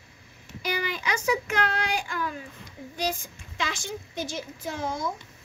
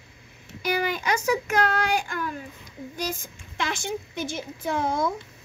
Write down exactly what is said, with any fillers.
And I also got um this fashion fidget doll.